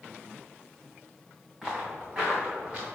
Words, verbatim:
(no speech)